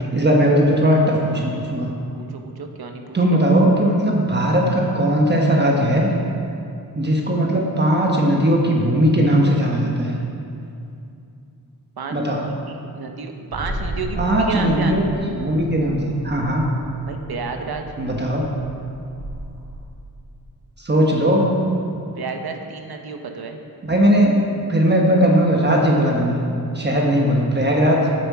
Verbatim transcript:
इस बार मैं तो थोड़ा टफ क्वेश्चन पूछूंगा। पूछो पूछो, क्यों नहीं तुम पूछूंगा। बताओ कि मतलब भारत का कौन सा ऐसा राज्य है जिसको मतलब पांच नदियों की भूमि के नाम से जाना जाता है? पांच बताओ। नदियों पांच नदियों की भूमि के पांच नाम से आना। नदियों की भूमि के नाम से, हाँ हाँ। भाई प्रयागराज। बताओ, सोच लो। प्रयागराज तीन नदियों का तो है। भाई मैंने, फिर मैं एक बार कंफर्म, राज्य बोला मैंने, शहर नहीं बोला, प्रयागराज।